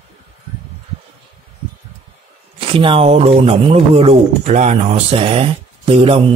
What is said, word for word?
Khi nào độ nóng nó vừa đủ là nó sẽ tự động